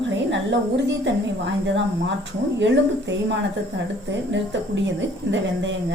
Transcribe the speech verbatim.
நல்ல உறுதித்தன்மை வாய்ந்ததாக மாற்றும், எலும்பு தேய்மானத்தை தடுத்து நிறுத்தக்கூடியது இந்த வெந்தயங்க.